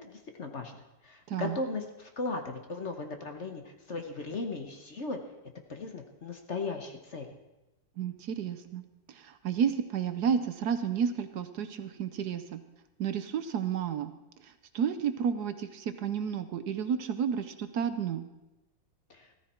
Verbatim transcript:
Это действительно важно. Так. Готовность вкладывать в новое направление свои время и силы — это признак настоящей цели. Интересно. А если появляется сразу несколько устойчивых интересов, но ресурсов мало, стоит ли пробовать их все понемногу или лучше выбрать что-то одно?